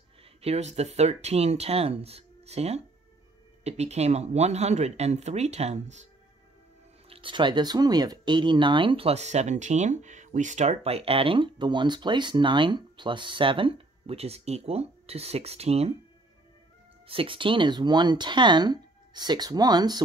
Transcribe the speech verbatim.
Here's the thirteen tens. See it? It became one hundred three tens. Let's try this one. We have eighty-nine plus seventeen. We start by adding the ones place, nine plus seven, which is equal to sixteen. sixteen is one ten, six ones, so